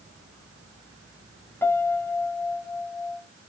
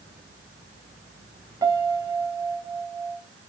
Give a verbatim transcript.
(no speech)